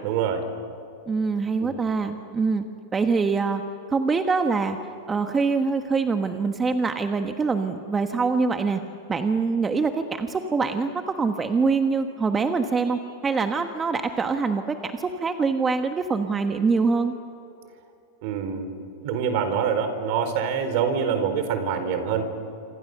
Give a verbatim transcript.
Đúng rồi. Ừm, hay quá ta. Ừm, vậy thì, ờ, không biết á là, ờ, khi khi khi mà mình mình xem lại về những cái lần về sau như vậy nè, bạn nghĩ là cái cảm xúc của bạn á, nó có còn vẹn nguyên như hồi bé mình xem hông? Hay là nó nó đã trở thành một cái cảm xúc khác liên quan đến cái phần hoài niệm nhiều hơn? Ừm, đúng như bạn nói rồi đó, nó sẽ giống như là một cái phần hoài niệm hơn.